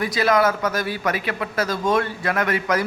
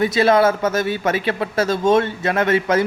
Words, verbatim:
பொதுச்செயலாளர் பதவி பறிக்கப்பட்டது போல் ஜனவரி பதிமூன்று